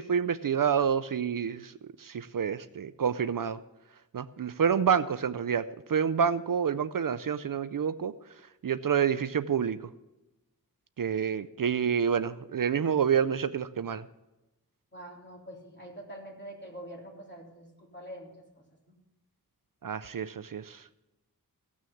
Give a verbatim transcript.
fue investigado, si, si fue este, confirmado, ¿no? Fueron bancos en realidad. Fue un banco, el Banco de la Nación, si no me equivoco, y otro edificio público. Que, que bueno, el mismo gobierno hizo que los quemaran. Wow, no, pues sí, hay totalmente de que el gobierno pues a veces es culpable de muchas cosas, ¿no? Así es, así es.